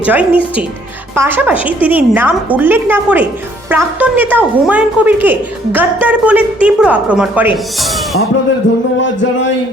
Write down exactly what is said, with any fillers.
জয় নিশ্চিত। পাশাপাশি তিনি নাম উল্লেখ না করে প্রাক্তন নেতা হুমায়ুন কবিরকে গদ্দার বলে তীব্র আক্রমণ করেন। আপনাদের ধন্যবাদ জানাই।